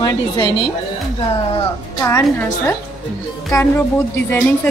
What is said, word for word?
designing र कान रहेछ कान र बहुत designing छ